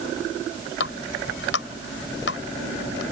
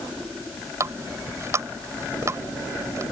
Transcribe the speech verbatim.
(no speech)